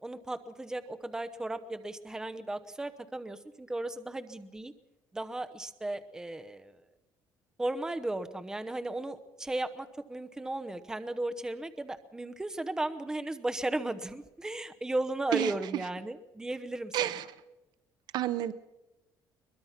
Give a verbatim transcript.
onu patlatacak o kadar çorap ya da, işte, herhangi bir aksesuar takamıyorsun. Çünkü orası daha ciddi, daha, işte, eee, formal bir ortam. Yani, hani, onu şey yapmak çok mümkün olmuyor, kendine doğru çevirmek ya da mümkünse de ben bunu henüz başaramadım. Yolunu arıyorum yani, diyebilirim sana. Anladım.